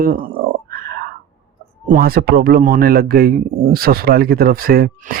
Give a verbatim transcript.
वहाँ से प्रॉब्लम होने लग गई ससुराल की तरफ से।